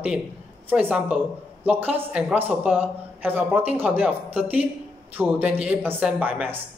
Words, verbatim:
protein. For example, locusts and grasshopper have a protein content of thirteen to twenty-eight percent by mass.